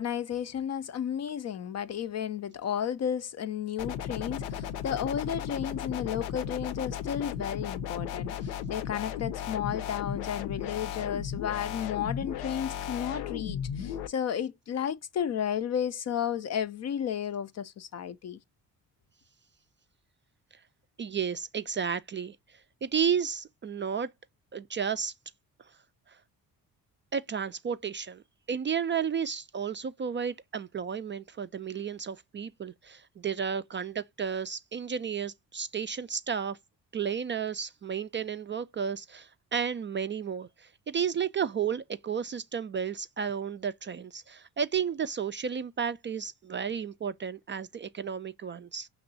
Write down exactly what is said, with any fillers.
Modernization is amazing, but even with all this uh, new trains, the older trains and the local trains are still very important. They connected small towns and villages where modern trains cannot reach. So it likes the railway serves every layer of the society. Yes, exactly. It is not just a transportation. Indian Railways also provide employment for the millions of people. There are conductors, engineers, station staff, cleaners, maintenance workers, and many more. It is like a whole ecosystem built around the trains. I think the social impact is very important as the economic ones.